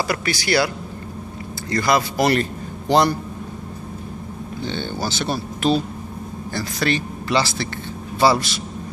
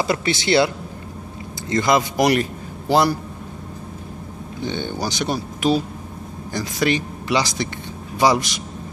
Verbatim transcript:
upper piece here, you have only one, uh, one second, two and three plastic valves